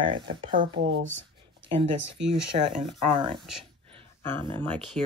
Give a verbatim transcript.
The purples and this fuchsia and orange. Um, and like here,